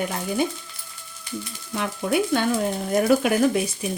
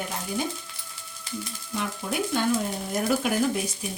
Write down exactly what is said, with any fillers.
ಹಾಗೆಯೇ ಮಾಡಿಕೊಡಿ. ನಾನು ಎರಡೂ ಕಡೆಯೂ ಬೇಯಿಸ್ತೀನಿ.